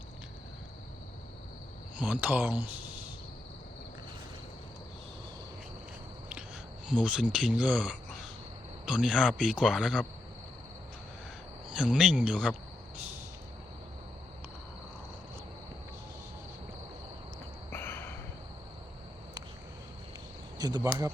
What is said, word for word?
หมอนทองมูซันคินก็ตอนนี้ห้าปีกว่าแล้วครับยังนิ่งอยู่ครับยืนสบายครับ